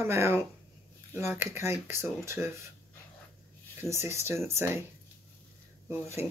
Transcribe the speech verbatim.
come out like a cake sort of consistency. Oh, I think